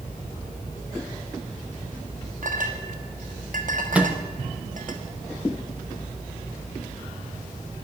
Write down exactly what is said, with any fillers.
(no speech)